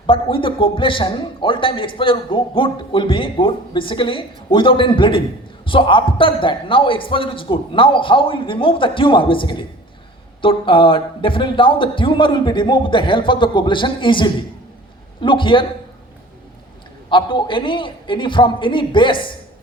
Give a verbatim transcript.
But with the coblation, all time exposure good will be good, basically without any bleeding. So after that, now exposure is good. Now how will remove the tumor basically? So uh, definitely now the tumor will be removed with the help of the coblation easily. Look here, up to any any from any base